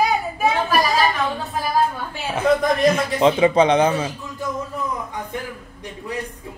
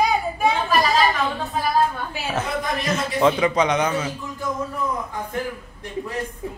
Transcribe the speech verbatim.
Uno para la dama, uno para la dama. Pero, Otro para la dama. Inculca uno a hacer después.